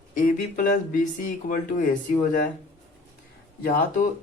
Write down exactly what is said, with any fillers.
A B plus B C equal to ए सी हो जाए, या तो